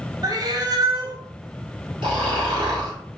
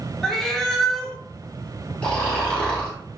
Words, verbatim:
(no speech)